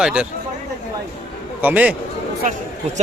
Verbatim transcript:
এটার কমে